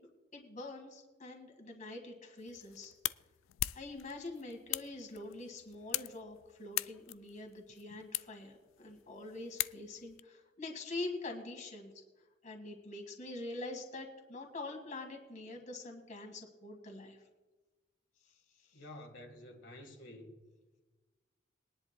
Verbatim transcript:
It burns and the night it freezes. I imagine Mercury is lonely small rock floating near the giant fire and always facing an extreme conditions. And it makes me realize that not all planet near the sun can support the life. Yeah, that is a nice way